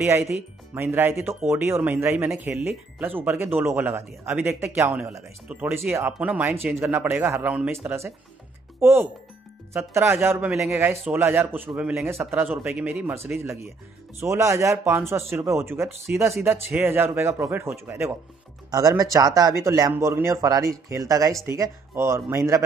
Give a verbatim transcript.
आई थी, महिंद्रा आई थी, तो ओडी और महिंद्रा ही मैंने खेल ली, प्लस ऊपर के दो लोगों लगा दिया। अभी देखते क्या होने वाला गाइस। तो थोड़ी सी आपको ना माइंड चेंज करना पड़ेगा हर राउंड में इस तरह से। ओ सत्रह हजार रुपये मिलेंगे गाइस, सोलह हजार कुछ रुपए मिलेंगे। सत्रह सौ रुपये की मेरी मर्सिडीज लगी है, सोलह हजार पाँच सौ अस्सी रुपये हो चुके हैं, तो सीधा सीधा छः हजार रुपये का प्रॉफिट हो चुका है। देखो अगर मैं चाहता अभी तो लैम्बोर्गिनी और फरारी खेलता गाइस, ठीक है, और महिंद्रा